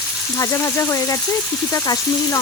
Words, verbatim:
ভাজা ভাজা হয়ে গেছে। কিছুটা কাশ্মীরি লঙ্কা